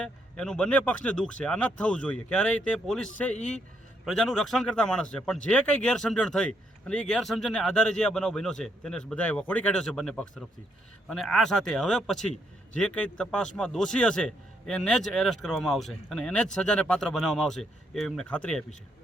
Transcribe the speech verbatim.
એનું બંને પક્ષને દુઃખ છે. આ ન થવું જોઈએ ક્યારેય. તે પોલીસ છે એ પ્રજાનું રક્ષણ કરતા માણસ છે, પણ જે કંઈ ગેરસમજણ થઈ અને એ ગેરસમજણને આધારે જે આ બનાવ બન્યો છે તેને બધાએ વખોડી કાઢ્યો છે બંને પક્ષ તરફથી. અને આ સાથે હવે પછી જે કંઈ તપાસમાં દોષી હશે એને જ એરેસ્ટ કરવામાં આવશે અને એને જ સજાને પાત્ર બનાવવામાં આવશે એ એમને ખાતરી આપી છે.